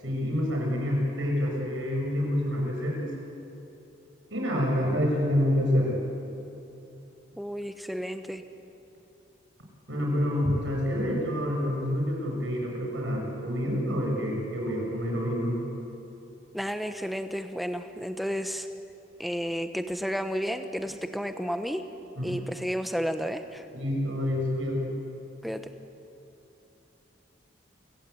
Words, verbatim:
Sí, y me sale genial. De hecho, hace un tiempo hice unas recetas. Y nada, voy a estar echándome un mesero. Uy, excelente. Bueno, pero sabes que de hecho ahora mismo siento que tengo que ir a preparar comida para ver qué, qué voy a comer hoy, ¿no? Dale, excelente. Bueno, entonces, eh, que te salga muy bien, que no se te come como a mí y Ujú. pues seguimos hablando, ¿eh? Listo, adiós, cuídate. Cuídate.